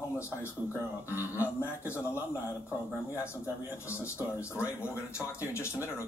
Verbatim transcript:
homeless high school girl. Mm-hmm. uh, Mac is an alumni of the program. He has some very interesting mm-hmm. stories. Great. Well, we're going to talk to you in just a minute.